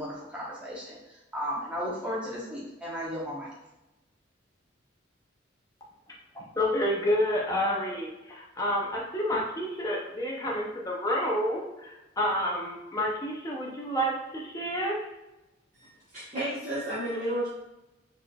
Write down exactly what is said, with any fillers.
wonderful conversation. Um, and I look forward to this week, and I yield my mic. So very good, Ari. Um, I see Markeisha did come into the room. Um, Markeisha, would you like to share? Hey, sis, I'm in the middle of